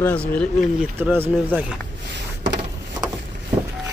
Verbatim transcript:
Razmeri o'n yetti razmerdagi.